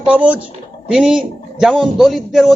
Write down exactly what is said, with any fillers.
কবচ তিনি যেমন দলিতদের